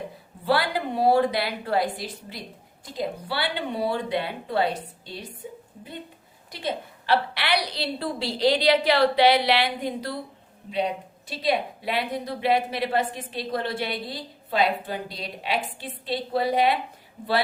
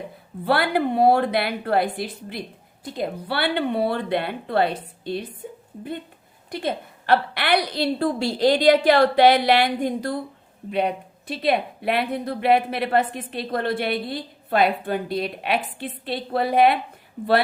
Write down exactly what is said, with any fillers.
One more than twice its breathe, ठीक है, one more than twice its breathe, ठीक है। अब L इंटू बी, एरिया क्या होता है, लेंथ इंटू ब्रेथ, ठीक है, लेंथ इंटू ब्रेथ मेरे पास किसके इक्वल हो जाएगी, फाइव ट्वेंटी एट। एक्स किसके इक्वल है, वन